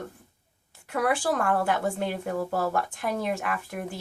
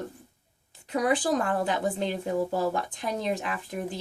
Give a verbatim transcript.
commercial model that was made available about ten years after the